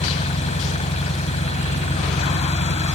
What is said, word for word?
(no speech)